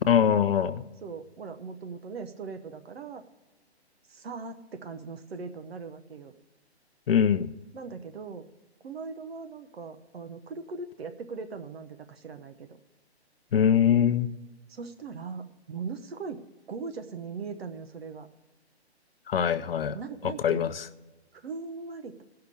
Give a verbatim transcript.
ああ。そう、ほら、もともとね、ストレートだから、さーって感じのストレートになるわけよ。うん。なんだけど、この間はなんか、あの、くるくるってやってくれたの、なんでだか知らないけど。うーん。そしたら、ものすごいゴージャスに見えたのよ、それが。はいはい。なん、なわんていうの、かります。ふんわりと。